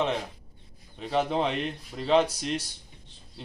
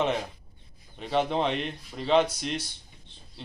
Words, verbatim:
Galera, obrigadão aí, obrigado Cis.